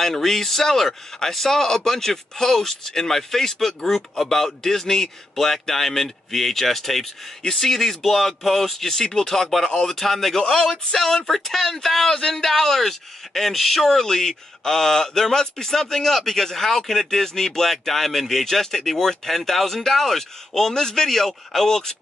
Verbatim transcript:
reseller. I saw a bunch of posts in my Facebook group about Disney Black Diamond V H S tapes. You see these blog posts, you see people talk about it all the time. They go, oh, it's selling for ten thousand dollars. And surely uh, there must be something up, because how can a Disney Black Diamond V H S tape be worth ten thousand dollars? Well, in this video, I will explain